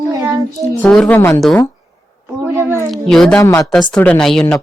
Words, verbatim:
పూర్వమందు యూదా మతస్థుడనయ్యున్న